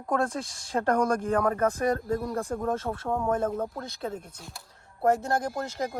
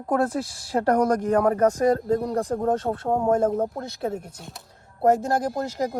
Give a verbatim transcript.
করেছি সেটা হলো কি আমার গাছের বেগুন গাছের গোড়া সবসময় ময়লাগুলো পরিষ্কার রেখেছি। কয়েকদিন আগে পরিষ্কার